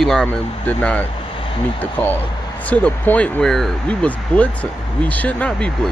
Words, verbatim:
lineman did not meet the call to the point where we was blitzing. We should not be blitzing.